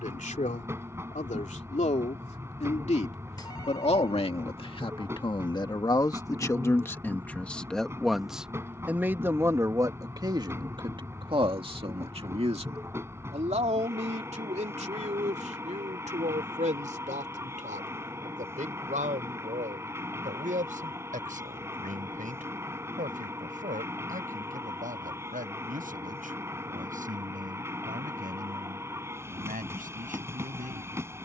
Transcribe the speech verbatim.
pitch shrill, others low and deep, but all rang with a happy tone that aroused the children's interest at once, and made them wonder what occasion could cause so much amusement. "Allow me to introduce you to our friends Dot and Tot of the big round world, but we have some excellent green paint, or if you prefer it, I can give about a red mucilage." "Well, some day, our beginning, Your Majesty should be obeyed."